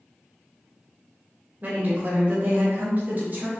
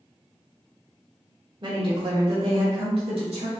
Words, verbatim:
Many declared that they had come to the determined